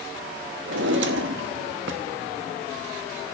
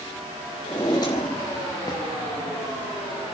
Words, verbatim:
(no speech)